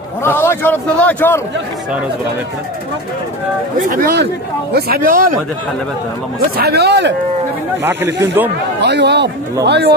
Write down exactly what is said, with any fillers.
ورا ذكر ابن ذكر صار اصبر عليك اسحب يا ولد اسحب يا ولد وادي الحلبات اللهم صل اسحب يا ولد معاك الاثنين دول ايوه يابا ايوه